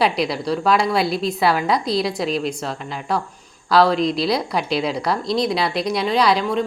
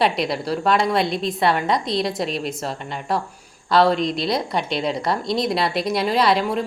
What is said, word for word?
Cut ചെയ്തെടുത്തു. ഒരുപാടങ്ങ് വലിയ പീസാവണ്ട, തീരെ ചെറിയ പീസും ആക്കണ്ട കേട്ടോ. ആ ഒരു രീതിയിൽ കട്ട് ചെയ്തെടുക്കാം. ഇനി ഇതിനകത്തേക്ക് ഞാനൊരു അരമുറി